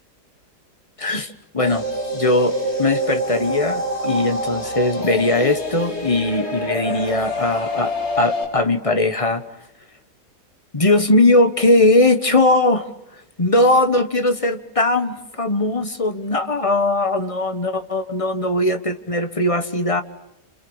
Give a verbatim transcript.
Bueno, yo me despertaría y entonces vería esto y, y le diría a, a, a, a mi pareja, Dios mío, ¿qué he hecho? No, no quiero ser tan famoso. No, no, no, no, no voy a tener privacidad.